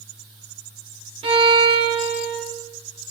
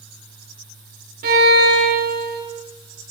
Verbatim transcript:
(no speech)